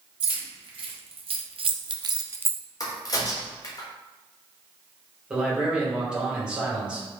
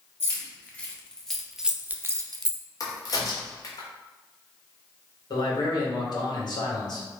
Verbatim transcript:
The librarian walked on in silence.